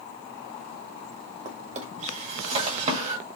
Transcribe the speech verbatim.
(no speech)